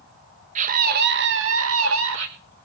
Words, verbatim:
(no speech)